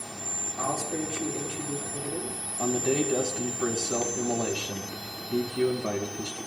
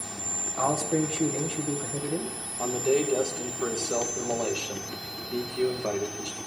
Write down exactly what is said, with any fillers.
Osprey shooting should be prohibited. On the day destined for his self-immolation, D Q invited his